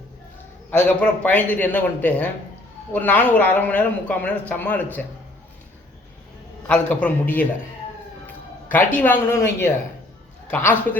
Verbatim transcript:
அதுக்கப்புறம் பயந்துட்டு என்ன பண்ணிட்டேன், ஒரு நானும் ஒரு அரை மணி நேரம் முக்கால் மணி நேரம் சமாளித்தேன். அதுக்கப்புறம் முடியலை. கட்டி வாங்கணும்னு வைங்க, ஆஸ்பத்திரி